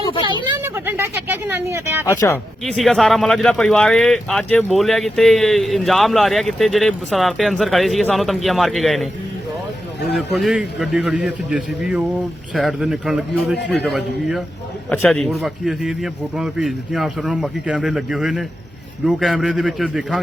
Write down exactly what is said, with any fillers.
ਇਹਨਾਂ ਨੇ ਵੱਡਾ ਚੱਕਿਆ ਜਨਾਨੀਆਂ ਤੇ ਆ ਕੇ। ਅੱਛਾ, ਕੀ ਸੀਗਾ ਸਾਰਾ ਮਤਲਬ ਜਿਹੜਾ ਪਰਿਵਾਰ ਇਹ ਅੱਜ ਬੋਲਿਆ ਕਿਤੇ ਇੰਜਾਮ ਲਾ ਰਿਹਾ ਕਿਤੇ ਜਿਹੜੇ ਸ਼ਰਾਰਤੀ ਅਨਸਰ ਖੜੇ ਸੀ ਸਾਨੂੰ ਧਮਕੀਆਂ ਮਾਰ ਕੇ ਗਏ ਨੇ? ਦੇਖੋ ਜੀ, ਗੱਡੀ ਖੜੀ ਇੱਥੇ ਜੇਸੀਬੀ, ਉਹ ਸਾਈਡ ਤੇ ਨਿਕਲਣ ਲੱਗੀ, ਉਹਦੇ ਝਰੀਟ ਵੱਜ ਗਈ ਆ। ਅੱਛਾ ਜੀ। ਹੋਰ ਬਾਕੀ ਅਸੀਂ ਇਹਦੀਆਂ ਫੋਟੋਆਂ ਭੇਜ ਦਿੱਤੀਆਂ ਅਫਸਰਾਂ ਨੂੰ, ਬਾਕੀ ਕੈਮਰੇ ਲੱਗੇ ਹੋਏ ਨੇ, ਜੋ ਕੈਮਰੇ ਦੇ ਵਿੱਚ ਦੇਖਾਂਗੇ।